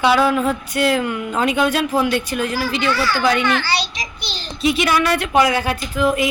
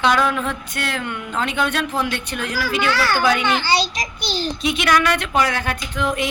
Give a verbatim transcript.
কারণ হচ্ছে অনেক আরোজন ফোন দেখছিল, ওই জন্য ভিডিও করতে পারিনি। কি কি রান্না হয়েছে পরে দেখাচ্ছি। তো এই